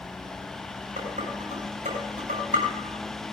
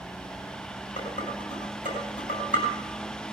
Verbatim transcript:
(no speech)